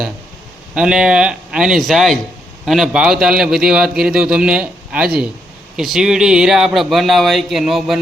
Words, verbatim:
અને આની સાઇઝ અને ભાવતાલને બધી વાત કરી દઉં તમને આજે કે સીવીડી હીરા આપણે બનાવાય કે ન બનાવાય.